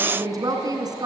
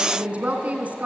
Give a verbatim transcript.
Milwaukee, Wisconsin.